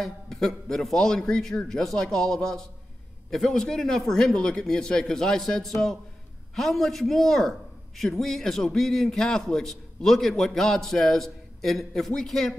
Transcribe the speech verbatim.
but a fallen creature just like all of us. If it was good enough for him to look at me and say, because I said so, how much more should we as obedient Catholics look at what God says? And if we can't